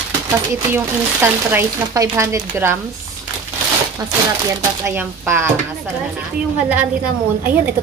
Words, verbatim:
Tapos ito yung instant rice na five hundred grams. Masarap yan. Tapos ayan pa. Masarap na. Ito yung halaan din naman. Ayan, ito